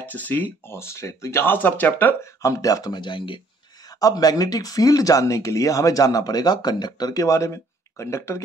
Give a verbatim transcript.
H C oscillate. तो यहां सब चैप्टर हम डेप्थ में जाएंगे। अब मैग्नेटिक फील्ड जानने के लिए हमें जानना पड़ेगा कंडक्टर के बारे में। कंडक्टर